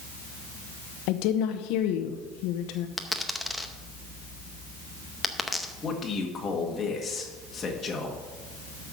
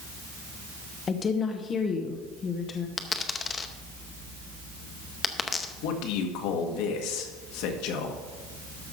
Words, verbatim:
I did not hear you, he returned. What do you call this? Said Joe.